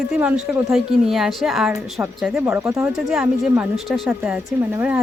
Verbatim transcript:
মানুষকে কোথায় কি নিয়ে আসে। আর সবচাইতে বড় কথা হচ্ছে যে আমি যে মানুষটার সাথে আছি, মানে আমার